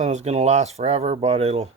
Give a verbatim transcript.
It's going to last forever, but it'll